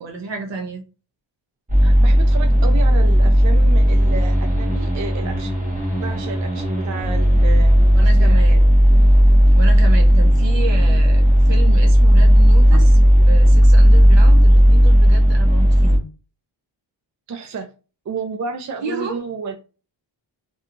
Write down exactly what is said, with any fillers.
والّا في حاجة تانية؟ باحب أتفرّج أوي على الأفلام الأجنبي آآ الأكشن، باعشق الأكشن بتاع ال وأنا كمان، وأنا كمان كان في فيلم اسمه Red Notice وSix Underground الاتنين دول بجد أنا باموت فيهم. تحفة، وباعشق يوهو! برضه